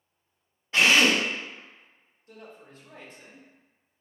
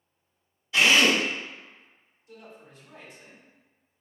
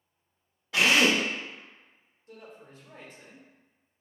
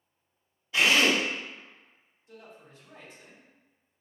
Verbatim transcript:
Stood up for his rights, eh?